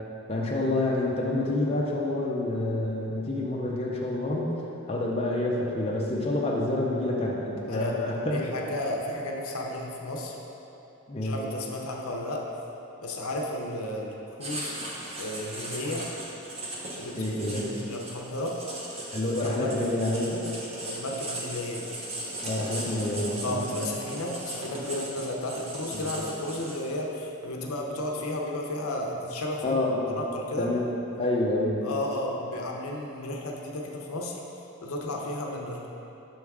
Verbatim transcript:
فان شاء الله يعني انت لما تيجي بقى ان شاء الله ال- لما تيجي المره الجايه ان شاء الله هاخدك بقى ايه في الفيلا، بس ان شاء الله بعد الزياره نجي لك انا، انت فاهم. آه، في حاجة في حاجة نفسي أعملها في مصر، مش عارف أنت سمعت عنها ولا لأ. بس عارف ال- الكروز آه، النيلية اللي ايه ايه بتمشي في ايه المحيطات. اللي هو رحلات جميله يعني. مركب نيلية. اه رحلات اه جميله. بتبقى سفينة سفينة كبيرة كده زي بتاعت الكروز كده، عارف الكروز اللي هي بتبقى بتقعد فيها وبيبقى فيها شبه فيلم اه متنقل كده. تمام، ايوه ايوه. اه اه عاملين رحلة جديدة كده في مصر، بتطلع فيها من